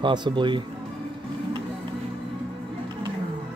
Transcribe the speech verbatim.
possibly